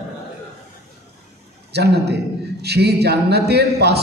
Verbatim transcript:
জান্নাতে, সেই জান্নাতের পাশ